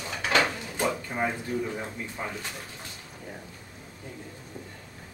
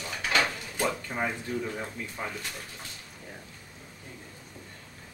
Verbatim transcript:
What can I do to help me find a purpose? Yeah. Amen.